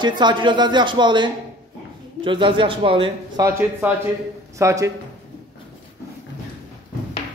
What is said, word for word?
Sakit, sakit, gözlərinizi yaxşı bağlayın. Gözlərinizi yaxşı bağlayın. Sakit, sakit, sakit.